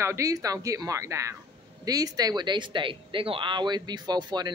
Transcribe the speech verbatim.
Now, these don't get marked down. These stay what they stay. They're going to always be four forty-nine.